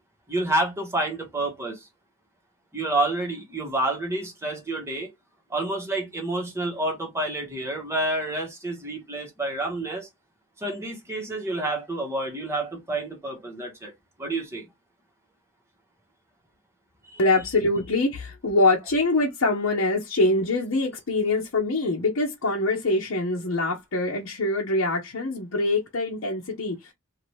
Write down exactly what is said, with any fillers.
You'll have to find the purpose. You'll already you've already stressed your day, almost like emotional autopilot here, where rest is replaced by numbness. So in these cases, you'll have to avoid. You'll have to find the purpose. That's it. What do you say? Well, absolutely. Watching with someone else changes the experience for me because conversations, laughter, and shared reactions break the intensity.